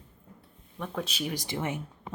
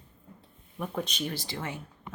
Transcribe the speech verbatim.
Look what she was doing.